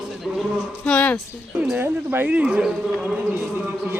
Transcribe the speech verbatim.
হ্যাঁ আছে বাইরে